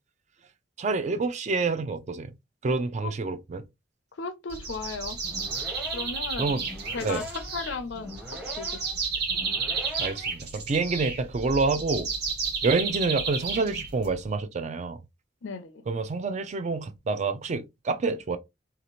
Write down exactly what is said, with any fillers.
차라리 일곱 시에 하는 게 어떠세요? 그런 방식으로 보면? 그것도 좋아요. 그러면 그러면 제가 네, 차차를 한번 보겠습니다. 알겠습니다. 그럼 비행기는 일단 그걸로 하고 여행지는 약간 성산일출봉 말씀하셨잖아요. 네네. 그러면 성산일출봉 갔다가 혹시 카페 좋아?